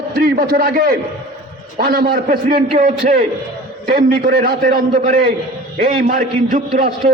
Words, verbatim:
ত্রিশ বছর আগে পানামার প্রেসিডেন্টকে হচ্ছে তেমনি করে রাতের অন্ধকারে এই মার্কিন যুক্তরাষ্ট্র